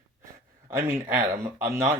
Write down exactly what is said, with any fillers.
I mean Adam. I'm not